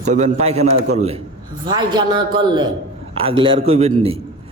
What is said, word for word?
কইবেন পায়খানা করলে পায়খানা করলে আগলে আর কইবেন নি